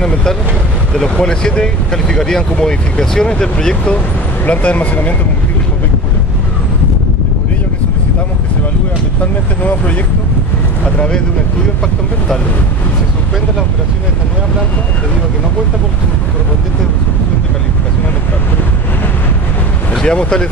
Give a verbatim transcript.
de los cuales siete calificarían como edificaciones del proyecto planta de almacenamiento de combustibles por vehículos. Es por ello que solicitamos que se evalúe ambientalmente el nuevo proyecto a través de un estudio de impacto ambiental. Se suspenden las operaciones de esta nueva planta debido a que no cuenta con la correspondiente resolución de calificación ambiental. Enviamos tales